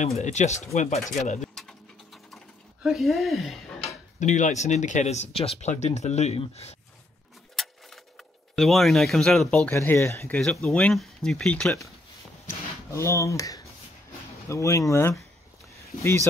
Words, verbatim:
with it. It just went back together. Okay. The new lights and indicators just plugged into the loom. The wiring now comes out of the bulkhead here. It goes up the wing, new P-clip along the wing there. These